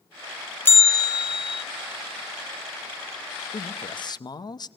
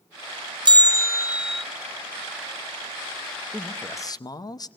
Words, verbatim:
Ooh, look at a small